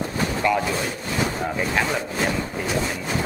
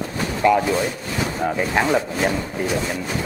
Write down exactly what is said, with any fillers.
co duỗi uh, cái kháng lực bệnh nhân khi bệnh nhân